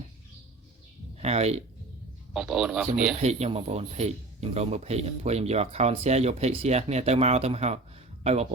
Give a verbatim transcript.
ហើយបងប្អូនរបស់គ្នាខ្ញុំបងប្អូនពេកខ្ញុំរកមើលពេកពួកខ្ញុំយក account share យក page share គ្នាទៅមកទៅមកឲ្យបង